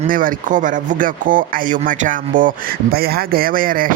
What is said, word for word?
bamwe bariko baravuga ko ayo majambo Mbayahaga yaba yarayashize